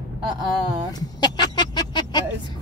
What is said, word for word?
Uh-uh. That is